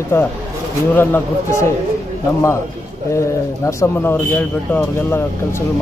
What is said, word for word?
ಇವರನ್ನು ಗುರುತಿಸಿ ನಮ್ಮ ನರಸಮ್ಮನವ್ರಿಗೆ ಹೇಳ್ಬಿಟ್ಟು ಅವ್ರಿಗೆಲ್ಲ ಕೆಲಸಗಳು